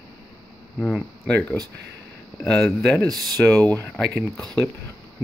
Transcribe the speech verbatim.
Um, there it goes. Uh, that is so I can clip